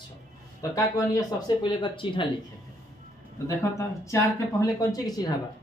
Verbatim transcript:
तो का कहनी है सबसे पहले का चिन्ह लिखे तो देखो तो चार के पहले कौन सी के चिन्ह बा